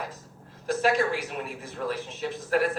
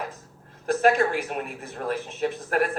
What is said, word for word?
The second reason we need these relationships is that it's